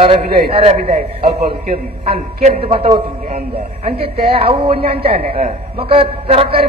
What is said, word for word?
Arabidai. Arabidai. Alpal kirn. An kirn tu patau tu. Anda. Ante teh awu nyancan ya. Maka terakar